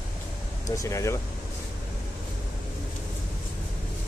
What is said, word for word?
Udah sini aja lah.